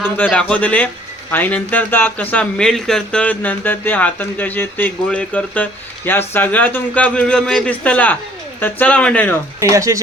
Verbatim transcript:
तुमका दाखवतले आणि नंतर ता कसा मेल्ट करतात, नंतर ते हातान कसे ते गोळे करतात, ह्या सगळा तुमका व्हिडिओ मध्ये दिसतला. तर चला मंडळीनो, असे